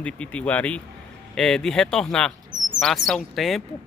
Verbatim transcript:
de Pitiguari, é, de retornar. Passa um tempo,